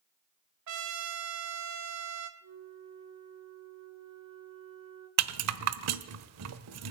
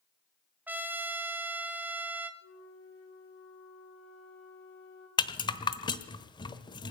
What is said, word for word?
(no speech)